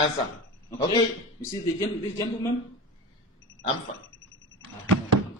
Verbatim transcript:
Answer. Okay. okay. You see the, gen the gentleman? I'm fine.